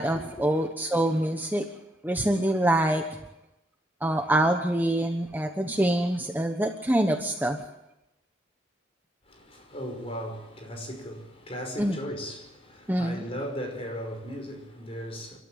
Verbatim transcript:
of old soul music recently, like uh, Al Green, Etta James, uh, that kind of stuff. Oh wow, classical, classic choice. I Mhm. love that era of music. There's